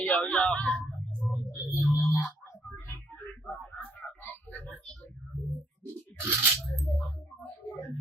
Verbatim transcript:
Yo, yo.